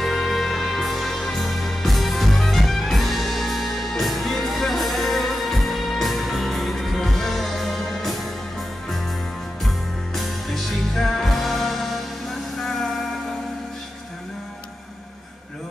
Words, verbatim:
(no speech)